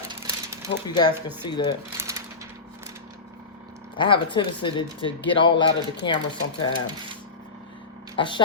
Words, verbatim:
Hope you guys can see that. I have a tendency to, to get all out of the camera sometimes. I shot